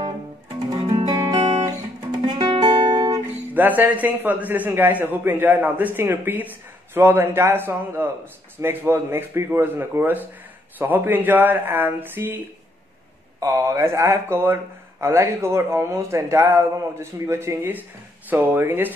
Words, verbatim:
That's everything for this lesson, guys. I hope you enjoyed. Now this thing repeats throughout the entire song, the next verse, next pre-chorus and the chorus. So I hope you enjoyed, and see, uh, guys, I have covered, I like to cover almost the entire album of Justin Bieber Changes. So you can just